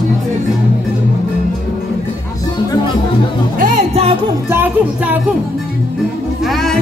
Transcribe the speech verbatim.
Hey, takum, takum, takum.